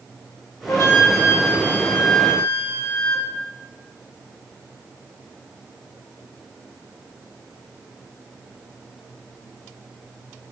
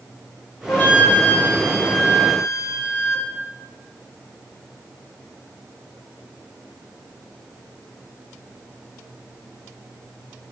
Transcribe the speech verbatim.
(no speech)